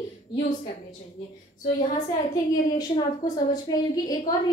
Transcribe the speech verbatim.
Use करने चाहिए। सो so, यहाँ से आई थिंक ये रिएक्शन आपको समझ में आई होगी। एक और